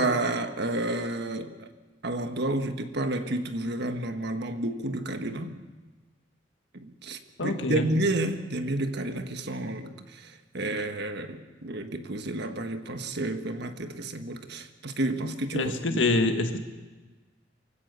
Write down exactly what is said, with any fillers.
à, euh, à l'endroit où je te parle, tu trouveras normalement beaucoup de cadenas. Oui, Ok. des milliers, hein, des milliers de cadenas qui sont euh, euh, déposés là-bas. Je pense que c'est vraiment très, très symbolique. Parce que je pense que tu Est-ce que connais. c'est est-ce